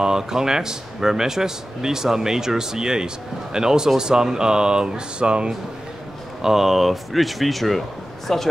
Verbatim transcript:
Uh, Connex, Verimetrics, these are major C As, and also some uh, some uh, rich features such as